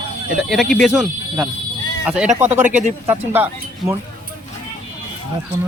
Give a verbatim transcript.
এটা এটা কি বেসন ধান? আচ্ছা, এটা কত করে কেজি চাচ্ছেন বা মন?